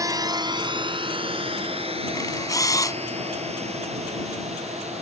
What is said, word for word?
(no speech)